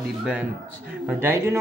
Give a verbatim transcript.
the bench, but I do not